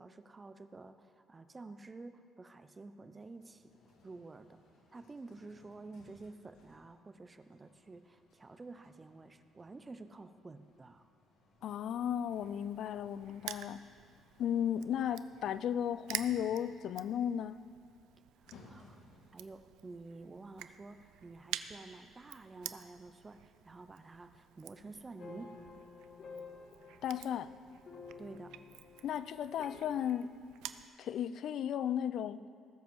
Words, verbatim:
要是靠这个呃酱汁和海鲜混在一起入味的。它并不是说用这些粉啊或者什么的去调这个海鲜味，是完全是靠混的。哦，我明白了，我明白了。嗯，那把这个黄油怎么弄呢？还有你，我忘了说，你还需要买大量大量的蒜，然后把它磨成蒜泥。大蒜。对的。那这个大蒜可以可以用那种